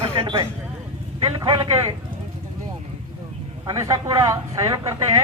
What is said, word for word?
Stand पे दिल खोल के हमेशा पूरा सहयोग करते हैं।